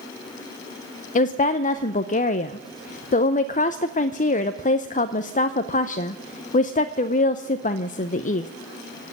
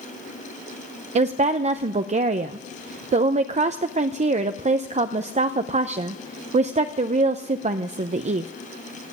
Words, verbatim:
It was bad enough in Bulgaria, but when we crossed the frontier at a place called Mustafa Pasha, we struck the real supineness of the East.